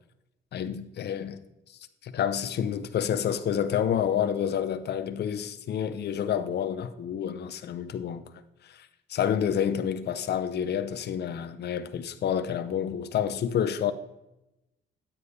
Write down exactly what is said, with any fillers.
Aí é, ficava assistindo, tipo assim, essas coisas até uma hora, duas horas da tarde, depois tinha, ia jogar bola na rua, nossa, era muito bom, cara. Sabe um desenho também que passava direto, assim, na, na época de escola, que era bom, que eu gostava? Super Choque.